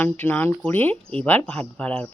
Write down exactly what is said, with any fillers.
স্নান করে এবার ভাত বাড়ার